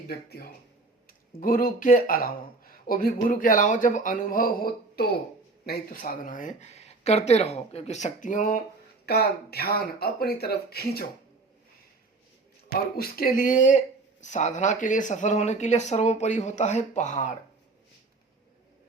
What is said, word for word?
व्यक्ति हो, गुरु के अलावा, वो भी गुरु के अलावा जब अनुभव हो तो, नहीं तो साधनाएं करते रहो, क्योंकि शक्तियों का ध्यान अपनी तरफ खींचो। और उसके लिए, साधना के लिए, सफल होने के लिए सर्वोपरि होता है पहाड़।